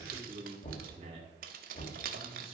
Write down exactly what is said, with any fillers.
Titolo di internet. Quanto